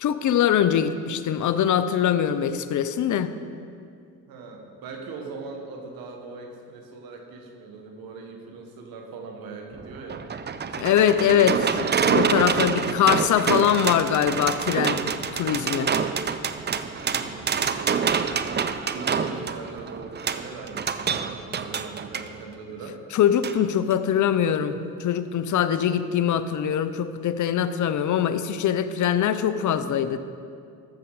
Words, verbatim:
Çok yıllar önce gitmiştim. Adını hatırlamıyorum Ekspres'in de. Ha, belki o zaman adı daha Doğu Ekspresi olarak geçmiyordu. Hani bu ara influencerlar falan bayağı gidiyor ya. Evet, evet. O tarafta bir Kars'a falan var galiba tren turizmi. Geçenlerde doğru herhalde havalimanından giderken de durak. Çocuktum, çok hatırlamıyorum. Çocuktum, sadece gittiğimi hatırlıyorum. Çok detayını hatırlamıyorum ama İsviçre'de trenler çok fazlaydı.